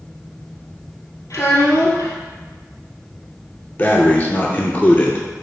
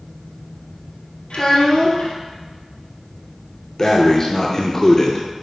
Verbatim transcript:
Batteries not included.